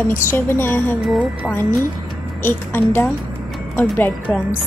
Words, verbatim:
Mixture बनाया है वो पानी, एक अंडा और ब्रेड क्रम्स।